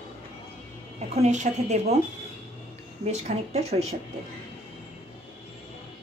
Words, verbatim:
এখন এর সাথে দেব বেশ খানিকটা সরিষার তেল।